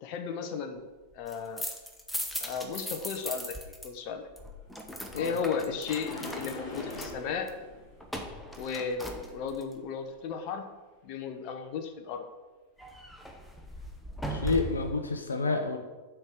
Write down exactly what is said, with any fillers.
تحب مثلا آه آه بص خد السؤال ده خد السؤال ده ايه هو الشيء اللي موجود في السماء ولو ولو ضفت له حرف بيبقى موجود في الارض؟ شيء موجود في السماء